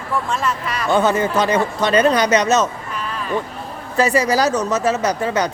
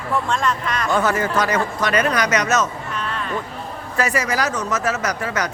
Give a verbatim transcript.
ก็มาราคาอ๋อถอดถอดถอดได้ทั้งหาแบบแล้วใจเสียเวลาโดนมาแต่ละแบบแต่ละแบบ